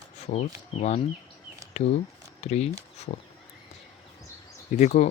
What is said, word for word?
four one two three four ఇది